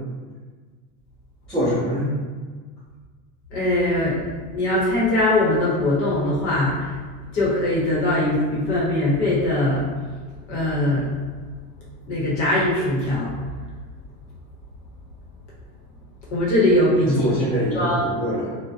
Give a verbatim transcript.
做什么呢？呃，你要参加我们的活动的话，就可以得到一一份免费的呃那个炸鱼薯条。我们这里有笔可是我记。现在已经很饿了。